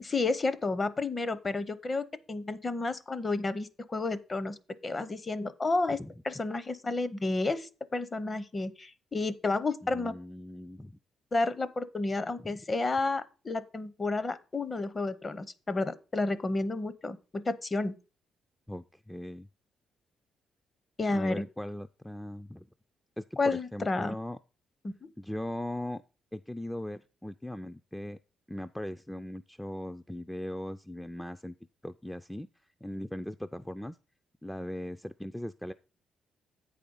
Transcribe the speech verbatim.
Sí, es cierto, va primero, pero yo creo que te engancha más cuando ya viste Juego de Tronos, porque vas diciendo, oh, este personaje sale de este personaje y te va a gustar más Mm, dar la oportunidad, aunque sea la temporada uno de Juego de Tronos. La verdad, te la recomiendo mucho, mucha acción. ok. Y a A ver, ver, ¿cuál otra? Es que, por ¿cuál otra? ejemplo, Ujú. yo he querido ver últimamente, me ha aparecido muchos videos y demás en TikTok y así, en diferentes plataformas, la de Serpientes Escaleras.